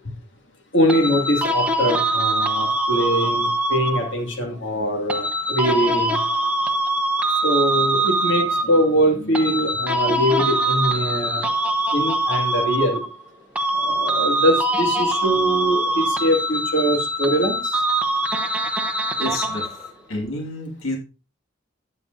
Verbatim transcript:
Only notice after uh, playing, paying attention or uh, rereading. So it makes the world feel uh, lived in, uh, in and real. Uh, does this issue his a future storylines? Yes, the ending